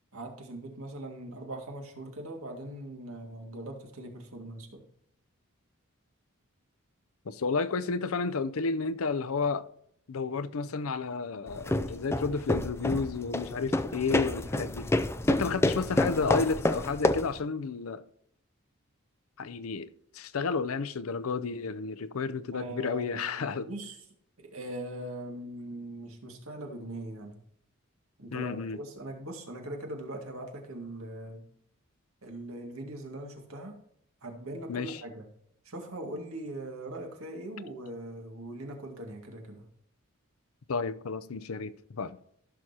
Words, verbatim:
قعدت في البيت مثلا أربع خمس شهور كده، وبعدين آه، جربت في تيلي بيرفورمانس بقى. بس والله كويس ان انت فعلا انت قلت لي ان انت اللي هو دورت مثلا على ازاي ترد في الانترفيوز ومش عارف ايه والحاجات دي. بس انت ما خدتش مثلا حاجه زي ايلتس او حاجه زي كده عشان ال... يعني تشتغل، ولا هي مش للدرجه دي يعني الريكويرمنت بتبقى كبير قوي؟ آه بص، آه مش مستاهلة بجنيه يعني. انت لو عملت، امم. بس انا بص انا كده كده دلوقتي هبعت لك ال ال الفيديوز اللي انا شفتها، هتبين لك كل ماشي. حاجة. شوفها وقول لي آه، رأيك فيها ايه، و- ولينا كل تانية كده كده. طيب خلاص، مش يا ريت اتفقنا.